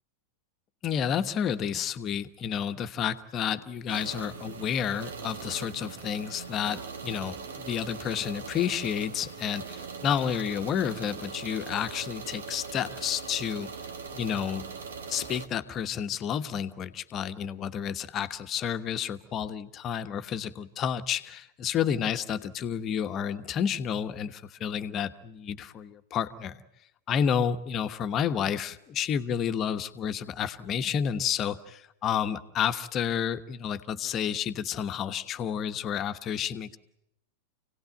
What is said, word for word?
Yeah, that's really sweet. You know, the fact that you guys are aware of the sorts of things that, you know, the other person appreciates. And not only are you aware of it, but you actually take steps to, you know, speak that person's love language by, you know, whether it's acts of service or quality time or physical touch. It's really nice that the two of you are intentional in fulfilling that need for your partner. I know, you know, for my wife, she really loves words of affirmation. And so, um, after, you know, like let's say she did some house chores or after she makes